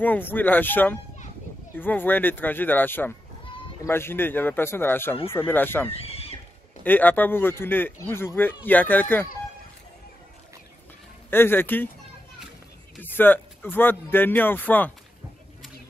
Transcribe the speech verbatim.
Ils vont ouvrir la chambre, ils vont voir un étranger dans la chambre. Imaginez, il n'y avait personne dans la chambre, vous fermez la chambre. Et après vous retournez, vous ouvrez, il y a quelqu'un. Et c'est qui? C'est votre dernier enfant.